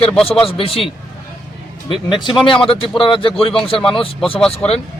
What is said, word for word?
এর বসবাস বেশি, ম্যাক্সিমামই আমাদের ত্রিপুরা রাজ্যে গরিব অংশের মানুষ বসবাস করেন।